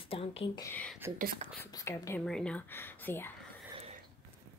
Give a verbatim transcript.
Donkey. So just go subscribe to him right now. So yeah.